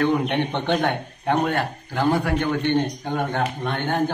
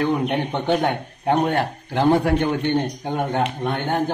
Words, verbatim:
येऊन त्यांनी पकडलाय. त्यामुळे ग्रामस्थांच्या वतीने नागरिकांच्या